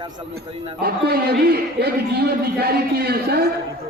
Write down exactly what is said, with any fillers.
आपको ये भी एक जीवन दिखाई की है सर।